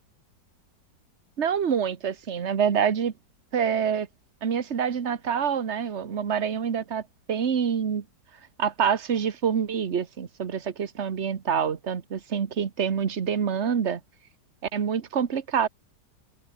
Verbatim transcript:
Não muito, assim, na verdade, é, a minha cidade natal, né, o o Maranhão ainda está bem a passos de formiga, assim, sobre essa questão ambiental, tanto assim que em termos de demanda é muito complicado.